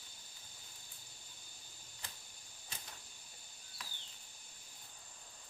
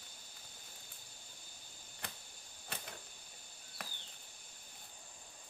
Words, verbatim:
(no speech)